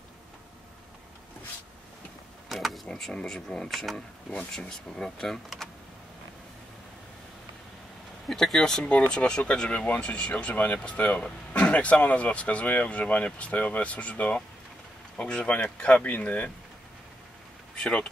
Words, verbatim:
Ja złączymy, może wyłączymy, włączymy z powrotem. I takiego symbolu trzeba szukać, żeby włączyć ogrzewanie postojowe. Jak sama nazwa wskazuje, ogrzewanie postojowe służy do ogrzewania kabiny w środku.